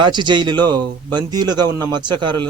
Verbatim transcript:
రాచి జైలులో బందీలుగా ఉన్న మత్స్యకారులను